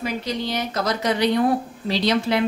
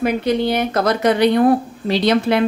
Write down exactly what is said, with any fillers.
minute के लिए cover कर रही हूँ मीडियम फ्लेम